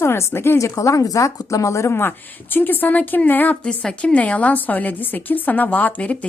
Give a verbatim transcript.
sonrasında gelecek olan güzel kutlamalarım var. Çünkü sana kim ne yaptıysa, kim ne yalan söylediyse, kim sana vaat verip de